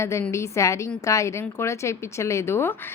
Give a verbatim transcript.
అదండి శారీ ఇంకా ఐరన్ కూడా చేయించలేదు.